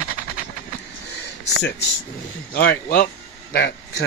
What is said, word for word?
Six. Alright, well, that kind